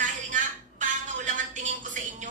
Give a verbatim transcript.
Dahil nga, pangaw lang ang tingin ko sa inyo.